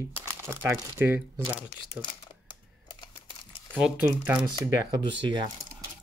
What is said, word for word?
атаките, зарчета, каквото там си бяха до сега.